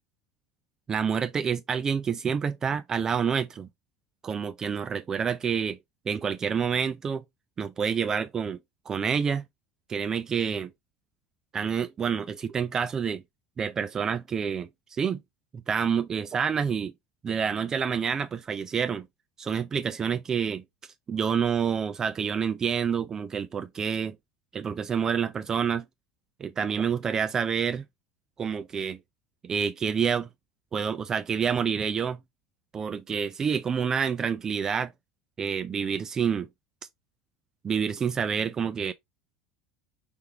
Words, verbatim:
La muerte es alguien que siempre está al lado nuestro, como que nos recuerda que en cualquier momento nos puede llevar con, con ella. Créeme que han, bueno, existen casos de, de personas que sí, estaban mu- eh, sanas y de la noche a la mañana pues fallecieron. Son explicaciones que yo no, o sea, que yo no entiendo, como que el por qué, el por qué se mueren las personas. Eh, también me gustaría saber como que eh, qué día puedo, o sea, qué día moriré yo, porque sí, es como una intranquilidad eh, vivir sin, vivir sin saber como que